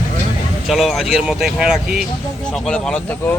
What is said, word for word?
চলো আজকের মতো এখানে রাখি, সকলে ভালো থেকো।